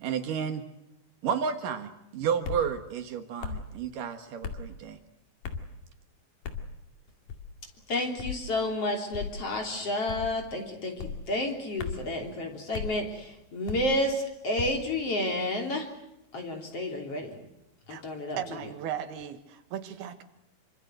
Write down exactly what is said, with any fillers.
And again, one more time, your word is your bond. And you guys have a great day. Thank you so much, Natasha. Thank you, thank you, thank you for that incredible segment. Miss Adrienne, are you on the stage? Are you ready? I'm throwing it up Am to I you. ready? What you got?